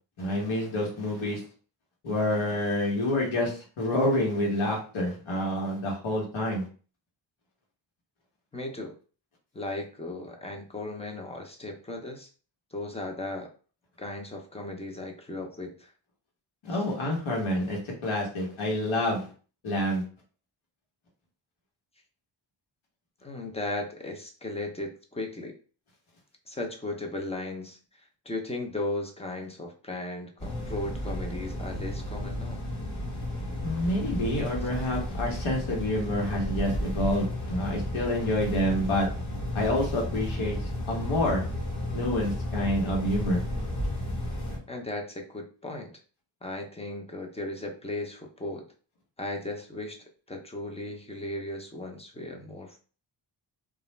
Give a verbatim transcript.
I miss those movies where you were just roaring with laughter uh, the whole time. Me too. Like uh, Anne Coleman or Step Brothers. Those are the kinds of comedies I grew up with. Oh, Anchorman, it's a classic. I love Lamb. Mm, that escalated quickly. Such quotable lines. Do you think those kinds of brand co- broad comedies are less common now? Maybe, or perhaps our sense of humor has just evolved. Uh, I still enjoy them, but I also appreciate a more nuanced kind of humor. And that's a good point. I think uh, there is a place for both. I just wished the truly hilarious ones were more.